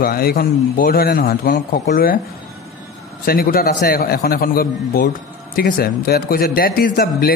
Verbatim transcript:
এইখন বোৰ্ড হয়নে নহয় তোমালোক সকলোৰে শ্ৰেণীকোঠাত আছে এখন এখন বোৰ্ড ঠিক আছে তো ইয়াত কৈছে দ্যাট ইজ দ্য